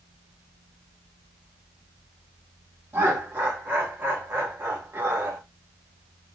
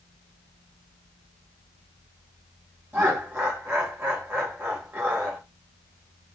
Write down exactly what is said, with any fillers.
(no speech)